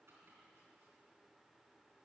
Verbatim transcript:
(no speech)